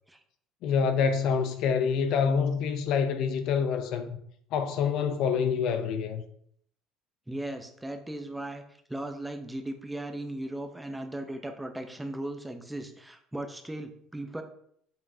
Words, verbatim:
Yeah, that sounds scary. It almost feels like a digital version of someone following you everywhere. Yes, that is why laws like G D P R in Europe and other data protection rules exist. But still, people